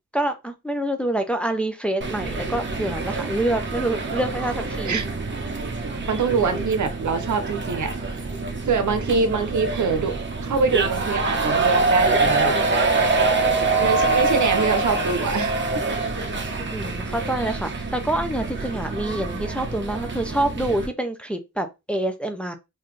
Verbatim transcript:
ก็ อ้าว ไม่รู้จะดูอะไร ก็ อา refresh ใหม่ แล้วก็อยู่อย่างนั้นแหละค่ะ เลือก ไม่รู้ เลือกไม่ได้สักที มันต้องดูอันที่แบบเราชอบจริง ๆ อะ เผื่อบางที บางทีเผลอดู เข้าไปดูบางทีอาจจะเลือกได้ ไม่ใช่ ไม่ใช่แนวที่เราชอบดูอะ อืม เข้าใจเลยค่ะ แต่ก็อันเนี้ยจริง ๆ อะ มีอย่างที่ชอบดูมาก ก็คือชอบดูที่เป็นคลิปแบบ เอ เอส เอ็ม อาร์